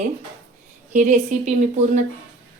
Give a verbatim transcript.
ही recipe मी पूर्ण